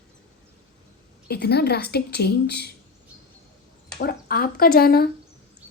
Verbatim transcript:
इतना drastic change, और आपका जाना